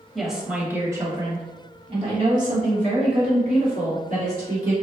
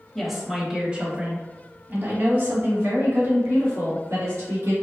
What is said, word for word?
Yes, my dear children, and I know something very good and beautiful that is to be given